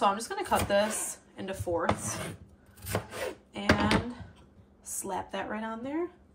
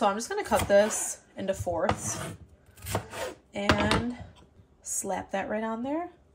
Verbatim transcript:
So I'm just gonna cut this into fourths and slap that right on there.